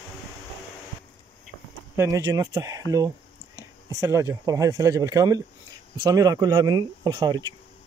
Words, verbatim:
نجي نفتح له الثلاجة. طبعا هذه الثلاجة بالكامل مساميرها كلها من الخارج.